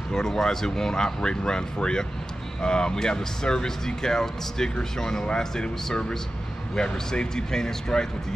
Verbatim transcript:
Otherwise, it won't operate and run for you. Um, we have the service decal sticker showing the last date it was serviced. We have your safety painted stripes with the